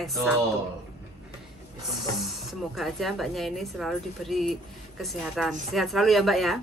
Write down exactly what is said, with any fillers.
Satu. Semoga aja mbaknya ini selalu diberi kesehatan. Sehat selalu ya mbak ya.